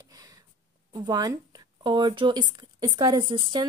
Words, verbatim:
one और जो इस इसका रेजिस्टेंस